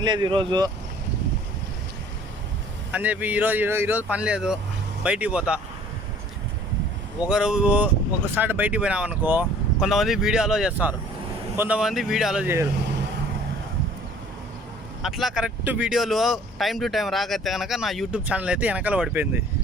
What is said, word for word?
లేదు ఈరోజు అని చెప్పి ఈరోజు ఈరోజు పని లేదు, బయటికి పోతా. ఒకరు ఒకసారి బయటికి పోయినామనుకో, కొంతమంది వీడియో అలో చేస్తారు, కొంతమంది వీడియో అలో చేయరు. అట్లా కరెక్ట్ వీడియోలు టైం టు టైం రాకైతే కనుక నా యూట్యూబ్ ఛానల్ అయితే వెనకాల పడిపోయింది.